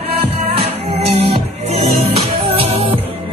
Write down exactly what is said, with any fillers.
(no speech)